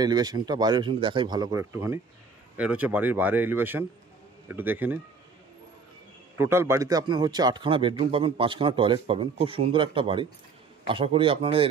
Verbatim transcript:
এলিভেশনটা বাইরের এলিভেশনটা দেখাই ভালো করে একটুখানি। এটা হচ্ছে বাড়ির বাইরে এলিভেশন, একটু দেখে নিন। টোটাল বাড়িতে আপনার হচ্ছে আটখানা বেডরুম পাবেন, পাঁচখানা টয়লেট পাবেন। খুব সুন্দর একটা বাড়ি। আশা করি আপনারা